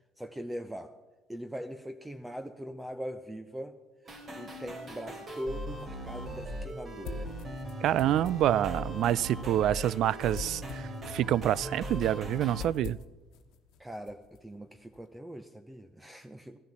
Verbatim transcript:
Só que ele levar, ele, vai, ele foi queimado por uma água viva e tem um braço todo marcado dessa queimadura. Caramba! Mas, tipo, essas marcas ficam pra sempre de água viva? Eu não sabia. Cara, eu tenho uma que ficou até hoje, sabia?